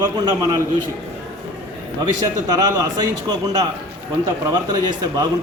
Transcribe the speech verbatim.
తప్పకుండా మనల్ని చూసి భవిష్యత్తు తరాలు అసహించుకోకుండా కొంత ప్రవర్తన చేస్తే బాగుంటుంది.